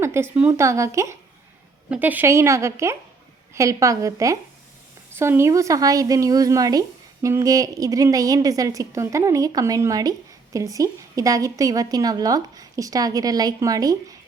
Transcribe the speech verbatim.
ಮತ್ತು ಸ್ಮೂತ್ ಆಗೋಕ್ಕೆ ಮತ್ತು ಶೈನ್ ಆಗೋಕ್ಕೆ ಹೆಲ್ಪ್ ಆಗುತ್ತೆ. ಸೊ ನೀವು ಸಹ ಇದನ್ನು ಯೂಸ್ ಮಾಡಿ ನಿಮಗೆ ಇದರಿಂದ ಏನು ರಿಸಲ್ಟ್ ಸಿಕ್ತು ಅಂತ ನನಗೆ ಕಮೆಂಟ್ ಮಾಡಿ ತಿಳಿಸಿ. ಇದಾಗಿತ್ತು ಇವತ್ತಿನ ವ್ಲಾಗ್. ಇಷ್ಟ ಆಗಿರೋ ಲೈಕ್ ಮಾಡಿ,